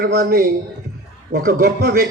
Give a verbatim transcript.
కార్యక్రమాన్ని ఒక గొప్ప వ్యక్తి